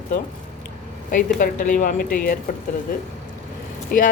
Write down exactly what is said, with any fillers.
வயிற்று பரட்டலை வாமிட்டை ஏற்படுத்துறது.